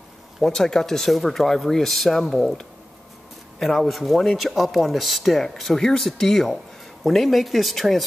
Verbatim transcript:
once I got this overdrive reassembled, and I was one inch up on the stick. So here's the deal. When they make this trans